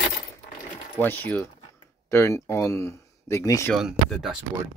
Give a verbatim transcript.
once you turn on the ignition, the dashboard